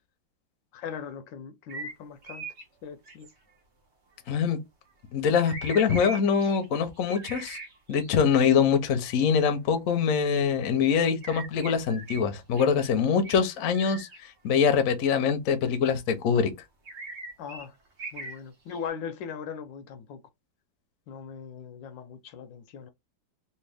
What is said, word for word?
géneros los que, que me gustan bastante, sí, decirlo. Em, De las películas nuevas no conozco muchas. De hecho, no he ido mucho al cine tampoco. Me... En mi vida he visto más películas antiguas. Me acuerdo que hace muchos años veía repetidamente películas de Kubrick. Ah, muy bueno. Igual del cine ahora no voy tampoco, no me llama mucho la atención.